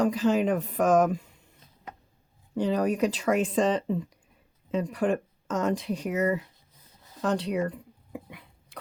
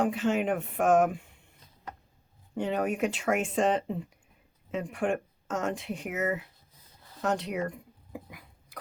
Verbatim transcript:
some kind of, um, you know, you could trace it and, and put it onto here, onto your